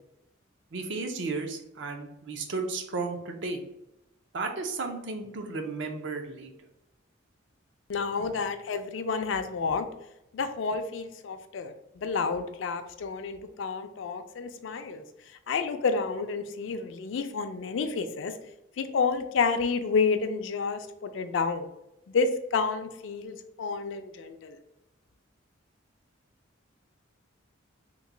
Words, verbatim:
We faced years and we stood strong today. That is something to remember later. Now that everyone has walked, the hall feels softer. The loud claps turn into calm talks and smiles. I look around and see relief on many faces. We all carried weight and just put it down. This calm feels earned and gentle.